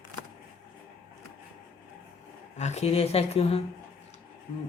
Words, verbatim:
आखिर ऐसा क्यों है?